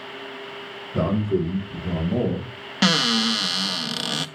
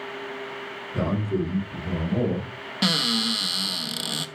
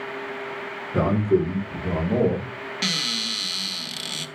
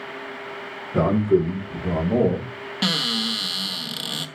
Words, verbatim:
Tanto di amore.